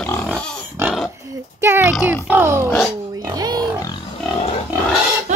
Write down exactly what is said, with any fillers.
Kijk je vol!